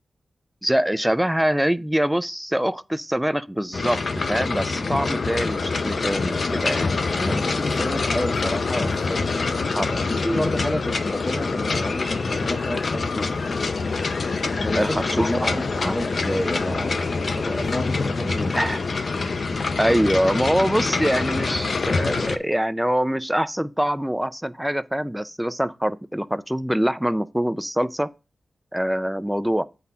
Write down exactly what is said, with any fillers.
ز- شبهها هي، بص اخت السبانخ بالظبط، فاهم؟ بس طعم تاني وشكل تاني كده يعني. جامد قوي بصراحه، بس كان في برضه حاجه كنت باكلها كانت عندي في المحل اسمها الخرشوف. مش عارف الخرشوف. بتتعمل بتتعمل ازاي ولا اسمها كده خرشوف. ايوه، ما هو بص يعني مش، يعني هو مش احسن طعم واحسن حاجه، فاهم؟ بس مثلا الخر- الخرشوف باللحمه المفرومه بالصلصه، آه موضوع